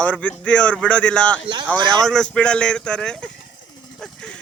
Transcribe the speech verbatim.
ಅವ್ರು ಬಿದ್ದು ಅವ್ರು ಬಿಡೋದಿಲ್ಲ, ಅವ್ರು ಯಾವಾಗಲೂ ಸ್ಪೀಡಲ್ಲೇ ಇರ್ತಾರೆ.